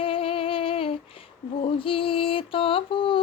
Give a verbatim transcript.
বুহি তবু